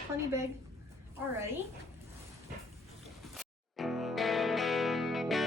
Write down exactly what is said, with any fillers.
honey bag already.